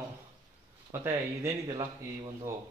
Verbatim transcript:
ಮತ್ತು ಇದೇನಿದೆಯಲ್ಲ ಈ ಒಂದು